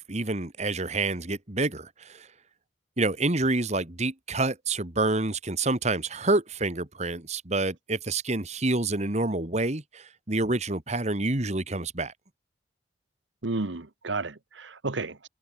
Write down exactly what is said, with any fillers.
even as your hands get bigger. You know, injuries like deep cuts or burns can sometimes hurt fingerprints, but if the skin heals in a normal way, the original pattern usually comes back. Hmm, got it. Okay.